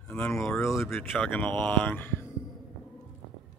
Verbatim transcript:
and then we'll really be chugging along.